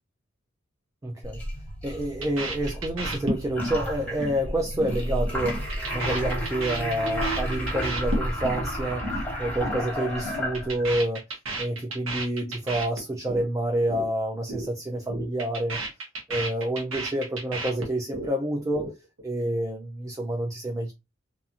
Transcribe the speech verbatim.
Okay. E e e e scusami se te lo chiedo, cioè, e ehm, questo è legato magari anche a a dei ricordi della tua infanzia, o qualcosa che hai vissuto e che quindi ti fa associare il mare a una sensazione familiare, ehm, o invece è proprio una cosa che hai sempre avuto e, insomma, non ti sei mai ch